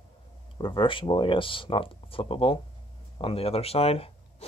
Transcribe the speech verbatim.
reversible, I guess, not flippable, on the other side.